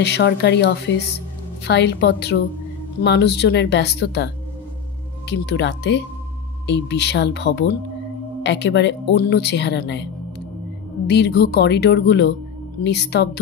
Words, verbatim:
সরকারি অফিস, ফাইলপত্র, মানুষজনের ব্যস্ততা, কিন্তু রাতে এই বিশাল ভবন একেবারে অন্য চেহারা নেয়। দীর্ঘ করিডোরগুলো নিস্তব্ধ